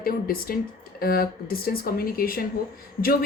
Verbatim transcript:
हूँ distant distance communication हो, जो